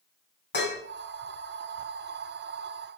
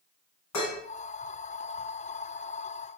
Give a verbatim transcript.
(no speech)